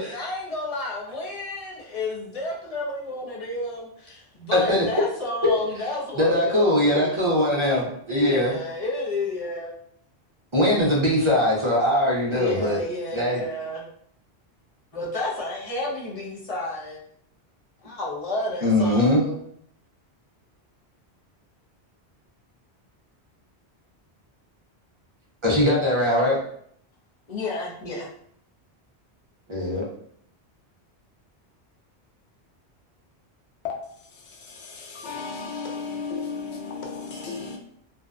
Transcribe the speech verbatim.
I ain't gonna lie, Win is definitely one of them. But that song, that's one that, that cool, yeah, that's cool, one of them. Yeah. Yeah, it is, yeah. Win is a B-side, so I already know. Yeah, but yeah, that, yeah. But that's a heavy B-side. I love that mm-hmm. song. But she got that round, right? Yeah, yeah. Yeah.